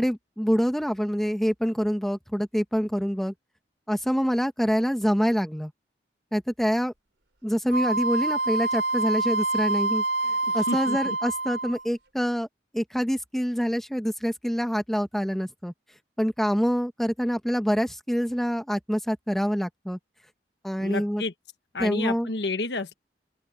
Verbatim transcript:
आणि बुडवतो ना आपण म्हणजे हे पण करून बघ, थोडं ते पण करून बघ. असं मग मला करायला जमायला लागलं. नाहीतर त्या जसं मी आधी बोलली ना, पहिला चॅप्टर झाल्याशिवाय दुसरा नाही. असं जर असतं तर मग एक अ, एखादी स्किल झाल्याशिवाय दुसऱ्या स्किलला हात लावता आलं नसतं. पण कामं करताना आपल्याला बऱ्याच स्किल्सला आत्मसात करावं लागतं आणि मग नक्कीच. आणि तेव्हा आपण लेडीज असलो